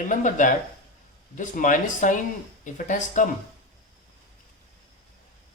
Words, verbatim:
Remember that this minus sign, if it has come,